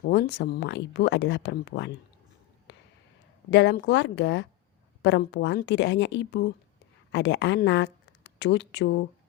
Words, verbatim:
pun semua ibu adalah perempuan. Dalam keluarga, perempuan tidak hanya ibu, ada anak, cucu,